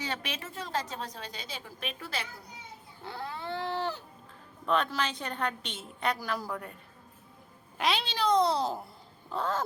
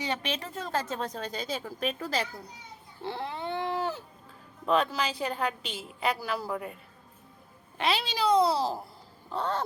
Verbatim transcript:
পেটু চুলকাচ্ছে বসে বসে, দেখুন পেটু দেখুন, বদমাইশের হাড্ডি এক নম্বরের। এই মিনু, ও